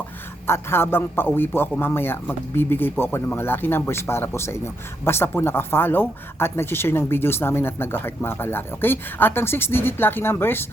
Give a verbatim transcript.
At habang pauwi po ako mamaya, magbibigay po ako ng mga lucky numbers para po sa inyo. Basta po naka-follow at nag-share ng videos namin at nag-heart mga kalaki. Okay? At ang six digit lucky numbers,